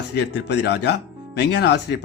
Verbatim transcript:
ஆசிரியர் திருப்பதி ராஜா, விஞ்ஞான ஆசிரியர்